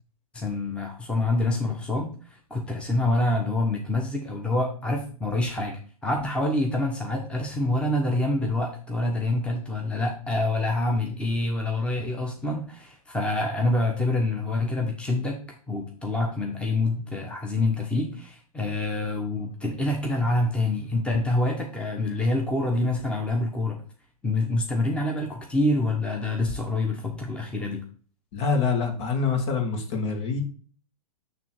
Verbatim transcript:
مثلا حصان، عندي رسم الحصان كنت راسمها وانا اللي هو متمزج، او اللي هو عارف ما ورايش حاجه. قعدت حوالي ثماني ساعات ارسم، ولا انا دريان بالوقت، ولا دريان كلت ولا لا، ولا هعمل ايه، ولا ورايا ايه اصلا. فانا بعتبر ان الهوايه كده بتشدك وبتطلعك من اي مود حزين انت فيه. آه وبتنقلك كده لعالم تاني. انت انت هواياتك آه، اللي هي الكوره دي مثلا او لعب الكوره، م- مستمرين عليها بقالكوا كتير، ولا ده لسه قريب الفتره الاخيره دي؟ لا لا لا، بقالنا مثلا مستمرين